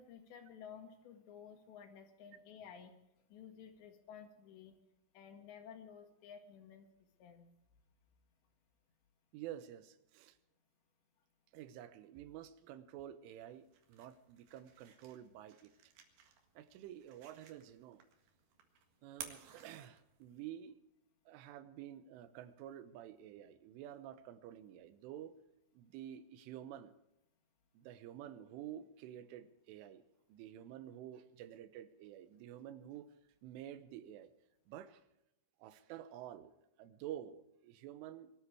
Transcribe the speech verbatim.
The future belongs to those who understand A I, use it responsibly, and never lose their human essence. Yes, yes, exactly. We must control A I, not become controlled by it. Actually, what happens, you know, uh, we have been uh, controlled by A I. We are not controlling A I, though the human, the human who created A I, the human who generated A I, the human who made the A I. But after all, though human